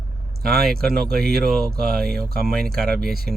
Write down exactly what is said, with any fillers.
ఎక్కడో ఒక హీరో ఒక ఒక అమ్మాయిని ఖరాబ్ చేసిండు.